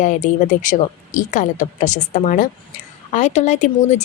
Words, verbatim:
ദൈവദീക്ഷകം ഈ കാലത്തും പ്രശസ്തമാണ്. ആയിരത്തി തൊള്ളായിരത്തി മൂന്ന്